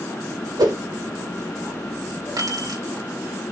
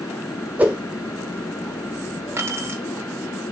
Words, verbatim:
(no speech)